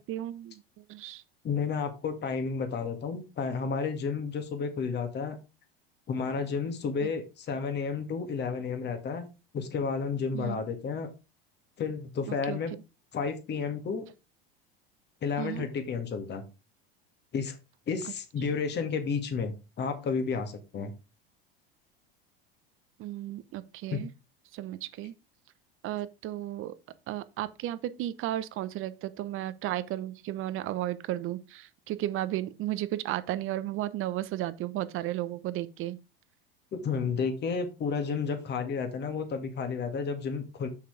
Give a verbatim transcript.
हूँ। नहीं, मैं आपको टाइमिंग बता देता हूँ। टा- हमारे जिम जो सुबह खुल जाता है, हमारा जिम सुबह seven A M to eleven A M रहता है। उसके बाद हम जिम हम्म। बढ़ा देते हैं। फिर ओके दोपहर में okay. Five P M to eleven hmm. Thirty P M चलता है। इस इस अच्छा। ड्यूरेशन के बीच में आप कभी भी आ सकते हैं। हम्म, ओके, समझ गई। अ, तो अ, आपके यहाँ पे पीक आवर्स कौन से रखते हैं, तो मैं ट्राई करूँगी कि मैं उन्हें अवॉइड कर दूँ, क्योंकि मैं अभी मुझे कुछ आता नहीं और मैं बहुत नर्वस हो जाती हूँ बहुत सारे लोगों को देख के। देखिए, पूरा जिम जब खाली रहता है ना, वो तभी खाली रहता है जब जिम खुल